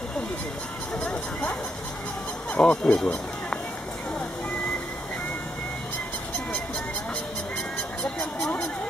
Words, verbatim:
아, 그래, 좋아.